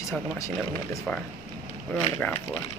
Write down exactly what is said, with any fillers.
She's talking about she never went this far. We were on the ground floor.